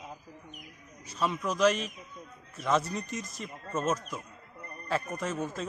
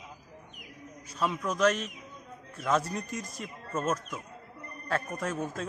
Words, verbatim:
সাম্প্রদায়িক রাজনীতির যে প্রবর্তক, এক কথায় বলতে